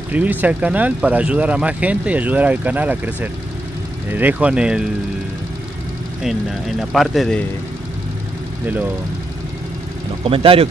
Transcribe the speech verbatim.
Suscribirse al canal para ayudar a más gente y ayudar al canal a crecer. Eh, dejo en el en la, en la parte de, de lo, en los comentarios